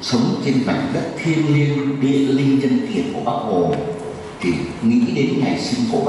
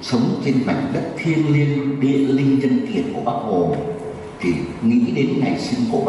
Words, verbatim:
sống trên mảnh đất thiêng liêng địa linh nhân kiệt của Bác Hồ thì nghĩ đến ngày sinh của Bác